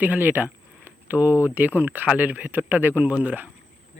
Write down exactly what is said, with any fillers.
সত্যি খালি এটা। তো দেখুন খালের ভেতরটা দেখুন বন্ধুরা।